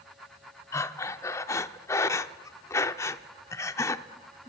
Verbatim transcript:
(no speech)